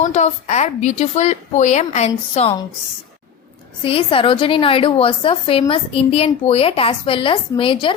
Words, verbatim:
of her beautiful poem and songs. See, Sarojini Naidu was a famous Indian poet as well as major